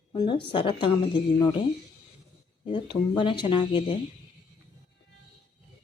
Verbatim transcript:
ಒಂದು ಸರ ತಗೊಂಬಂದಿದ್ದೀನಿ ನೋಡಿ. ಇದು ತುಂಬಾ ಚೆನ್ನಾಗಿದೆ.